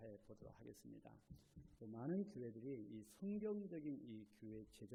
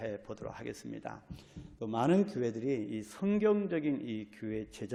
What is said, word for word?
해 보도록 하겠습니다. 또 많은 교회들이 이 성경적인 이 교회 제자